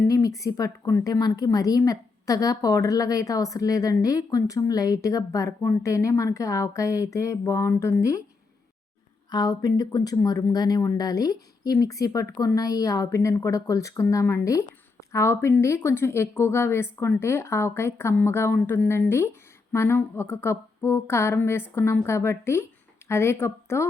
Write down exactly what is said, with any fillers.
అన్నీ మిక్సీ పట్టుకుంటే మనకి మరీ మెత్తగా పౌడర్ లాగా అయితే అవసరం లేదండి. కొంచెం లైట్గా బరకు ఉంటేనే మనకి ఆవకాయ అయితే బాగుంటుంది. ఆవపిండి కొంచెం మరుముగానే ఉండాలి. ఈ మిక్సీ పట్టుకున్న ఈ ఆవపిండిని కూడా కొలుచుకుందామండి. ఆవపిండి కొంచెం ఎక్కువగా వేసుకుంటే ఆవకాయ కమ్మగా ఉంటుందండి. మనం ఒక కప్పు కారం వేసుకున్నాం కాబట్టి అదే కప్తో